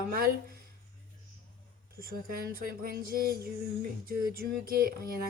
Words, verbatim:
normal. Que ce soit quand même soit une P N G, du, de, du muguet, il y en a